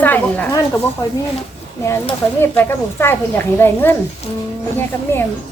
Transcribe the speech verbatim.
ไส้นี่ล่ะเงินก็บ่ค่อยมีเนาะแม่นบ่ค่อยมีไปกับลูกชายเพิ่นอยากให้ได้เงินอืมไปแย่กับแม่